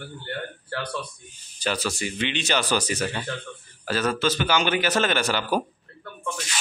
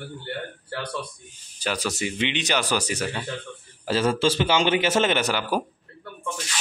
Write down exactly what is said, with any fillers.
चार सौ अस्सी चार सौ अस्सी वी डी चार सौ अस्सी सर है। अच्छा सर, तो इस पर काम करके कैसा लग रहा है सर आपको? एकदम